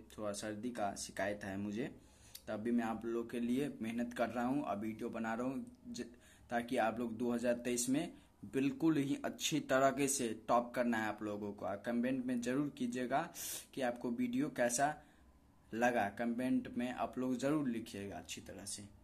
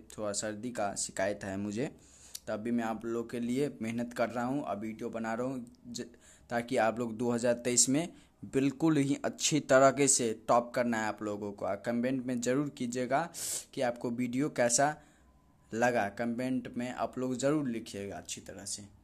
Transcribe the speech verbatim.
थोड़ा सर्दी का शिकायत है मुझे, तो अभी मैं आप लोगों के लिए मेहनत कर रहा हूँ, अब वीडियो बना रहा हूँ ताकि आप लोग दो हज़ार तेईस में बिल्कुल ही अच्छी तरीके से टॉप करना है आप लोगों को। कमेंट में ज़रूर कीजिएगा कि आपको वीडियो कैसा लगा, कमेंट में आप लोग ज़रूर लिखिएगा अच्छी तरह से।